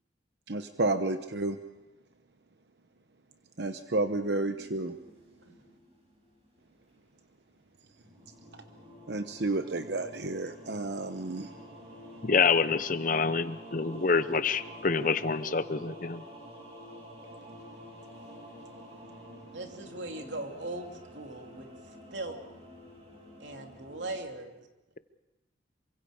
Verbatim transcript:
That's probably true. That's probably very true. Let's see what they got here. Um, yeah, I wouldn't assume that. I mean, wear as much, bring as much warm stuff as I can. This is where you go old school with filth and layers.